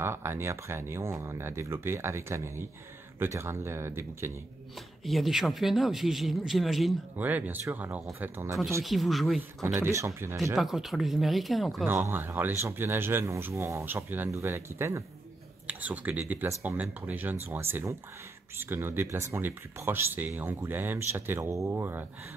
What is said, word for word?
Année après année, on a développé avec la mairie le terrain de, des Boucaniers. Il y a des championnats aussi, j'imagine. Oui, bien sûr. Alors en fait, on a contre des, qui vous jouez? On a les, des championnats jeunes. Peut-être pas contre les Américains encore. Non. Alors les championnats jeunes, on joue en championnat de Nouvelle-Aquitaine. Sauf que les déplacements, même pour les jeunes, sont assez longs, puisque nos déplacements les plus proches, c'est Angoulême, Châtellerault. Euh,